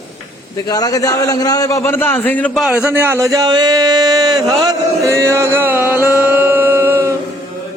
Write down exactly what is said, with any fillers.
ਜਕਾਰਾ ਕ ਜਾਵੇ ਲੰਗਰਾਂ ਦੇ ਬਾਬਾ ਨਿਧਾਨ ਸਿੰਘ ਜੀ ਨੂੰ ਭਾਵੇਂ ਸੰਨਿਆਲ ਜਾਵੇ। ਸਤਿ ਸ੍ਰੀ ਅਕਾਲ।